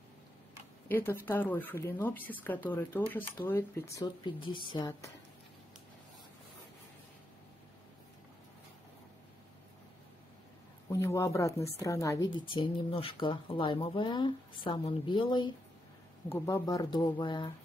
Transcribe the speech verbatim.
Это второй фаленопсис, который тоже стоит пятьсот пятьдесят. У него обратная сторона, видите, немножко лаймовая, сам он белый, губа бордовая.